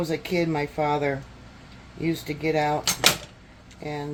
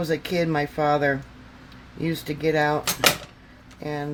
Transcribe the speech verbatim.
I was a kid, my father used to get out and